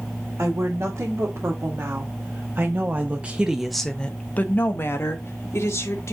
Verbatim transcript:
I wear nothing but purple now. I know I look hideous in it, but no matter. It is your